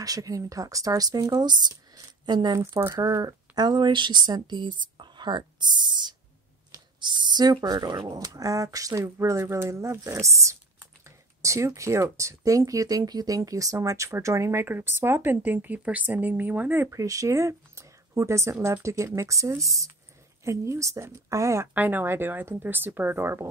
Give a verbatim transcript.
gosh, I can't even talk, Star Spangles. And then for her alloy, she sent these hearts. Super adorable. I actually really, really love this. Too cute. Thank you, thank you, thank you so much for joining my group swap, and thank you for sending me one. I appreciate it. Who doesn't love to get mixes and use them? I I know I do. I think they're super adorable.